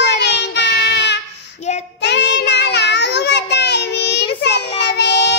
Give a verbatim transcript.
எத்தனை நாள் ஆகும் வீடு செல்லவே.